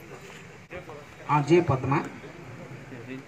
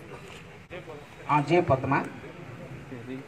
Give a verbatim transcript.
जे Padma